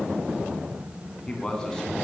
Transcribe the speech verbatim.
He was a